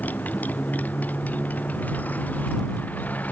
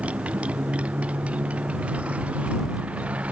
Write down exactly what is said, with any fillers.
(no speech)